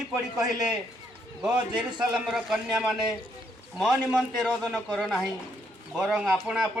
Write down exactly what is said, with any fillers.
पड़ी कहले गो जेरुसलेम कन्या माने मो निमंते रोदन करो नाही बरं आपण